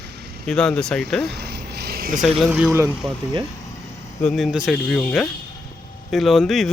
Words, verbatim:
இதுதான் இந்த சைட்டு. இந்த சைட்லேருந்து வியூவில் வந்து பார்த்தீங்க, இது வந்து இந்த சைடு வியூங்க. இதில் வந்து இது